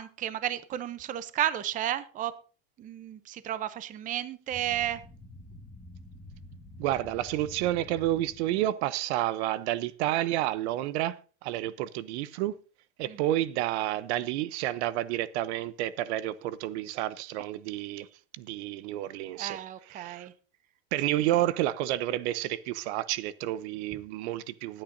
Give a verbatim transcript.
anche magari con un solo scalo c'è o mh, si trova facilmente? Guarda, la soluzione che avevo visto io passava dall'Italia a Londra, all'aeroporto di Heathrow, e Mhm. poi da, da lì si andava direttamente per l'aeroporto Louis Armstrong di, di New Orleans. Eh, ok. Per New York la cosa dovrebbe essere più facile, trovi molti più